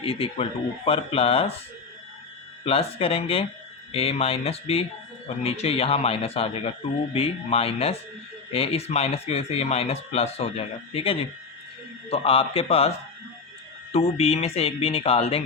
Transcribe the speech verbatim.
Is equal to ऊपर plus plus करेंगे ए minus B और नीचे यहाँ माइनस आ जाएगा टू बी माइनस ए, इस माइनस की वजह से ये माइनस प्लस हो जाएगा। ठीक है जी। तो आपके पास टू बी में से एक बी निकाल देंगे